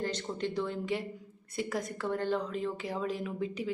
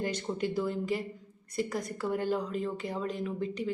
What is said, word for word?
ಎಷ್ಟು ಕೊಟ್ಟಿದ್ದು ನಿಮಗೆ ಸಿಕ್ಕ ಸಿಕ್ಕವರೆಲ್ಲ ಹೊಡೆಯೋಕೆ ಅವಳೇನು ಬಿಟ್ಟು